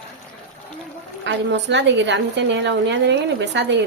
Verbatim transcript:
आज मसला देगी रांधीचे नेहला उनिया देंगे बेसा देगी